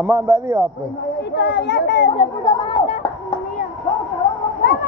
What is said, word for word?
Amanda, dio, pues. Y todavía que se puso más acá.